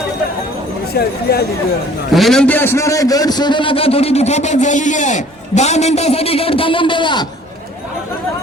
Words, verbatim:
विनंती असणार आहे, गट सोडू नका, थोडी दुखापत झालेली आहे. दहा मिनिटासाठी गट थांबून ठेवा.